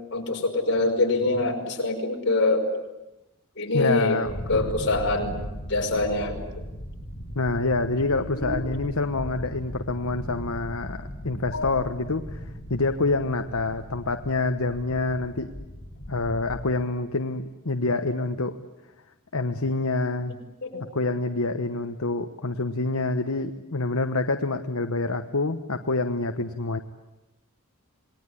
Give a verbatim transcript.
untuk soto jalan jadinya diserahin ke ini Ya, ke perusahaan jasanya. nah ya, jadi kalau perusahaannya ini misal mau ngadain pertemuan sama investor gitu, jadi aku yang nata tempatnya, jamnya, nanti eh, aku yang mungkin nyediain untuk M C-nya, aku yang nyediain untuk konsumsinya, jadi benar-benar mereka cuma tinggal bayar aku, aku yang nyiapin semua.